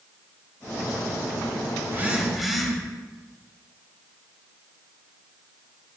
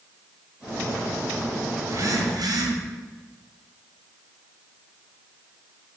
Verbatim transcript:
(no speech)